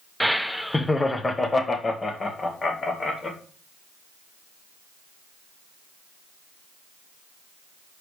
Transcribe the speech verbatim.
(no speech)